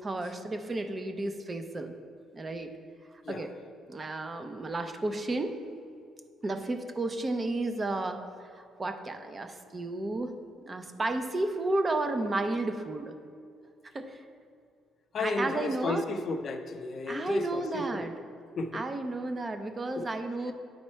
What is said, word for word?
thoughts. Definitely, it is special, right? Yeah. Okay. Um, last question. The fifth question is, uh, what can I ask you? Uh, spicy food or mild food? I I, as I enjoy know, spicy food actually. I I enjoy know spicy food. that. I know that because I know